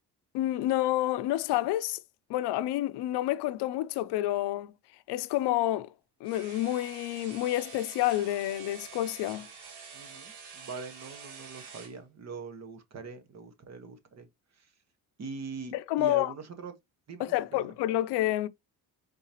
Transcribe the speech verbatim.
Mm, No, ¿no sabes? Bueno, a mí no me contó mucho, pero es como mu- muy, muy especial de, de Escocia. Ujú. Vale, no, no, no lo sabía. Lo, lo buscaré, lo buscaré, lo buscaré. Y, Es y como, algunos otros, dime, o dime, sea, por, perdona. por lo que